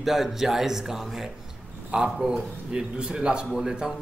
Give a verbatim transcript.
जायज़ काम है। आपको ये दूसरे लफ्ज़ बोल देता हूँ।